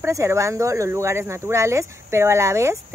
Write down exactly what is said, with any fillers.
preservando los lugares naturales, pero a la vez